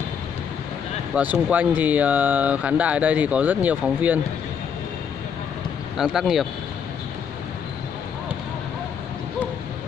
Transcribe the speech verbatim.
Và xung quanh thì khán đài đây thì có rất nhiều phóng viên đang tác nghiệp.